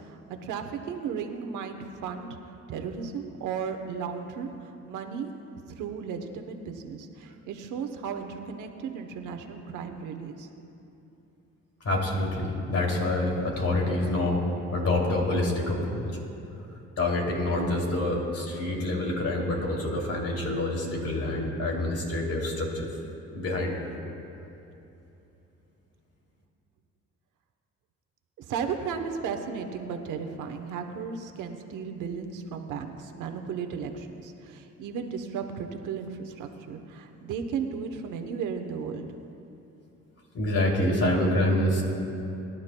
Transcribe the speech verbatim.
A trafficking ring might fund terrorism or launder money through legitimate business. It shows how interconnected international crime really is. Absolutely. That's why authorities now adopt a holistic approach, targeting not just the street level crime but also the financial, logistical, and administrative structures behind it. Cybercrime is fascinating but terrifying. Hackers can steal billions from banks, manipulate elections, even disrupt critical infrastructure. They can do it from anywhere in the world. Exactly. Cybercrime is